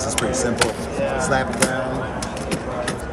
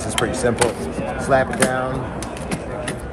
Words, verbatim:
This is pretty simple. Slap it down.